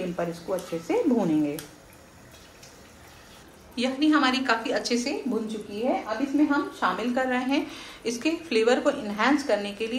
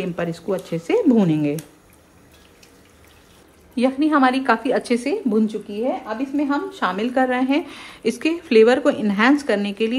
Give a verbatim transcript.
पर इसको अच्छे से भूनेंगे। यखनी हमारी काफी अच्छे से भुन चुकी है। अब इसमें हम शामिल कर रहे हैं इसके फ्लेवर को इनहेंस करने के लिए